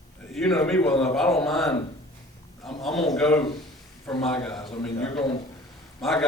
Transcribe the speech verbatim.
You know me well enough, I don't mind, I'm, I'm gonna go for my guys. I mean, you're gonna, my guys